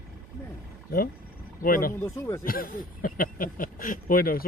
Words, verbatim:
¿No? Bueno. Todo el mundo sube, así que sí. Bueno,